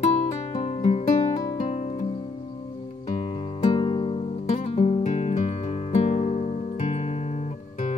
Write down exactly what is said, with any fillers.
(no speech)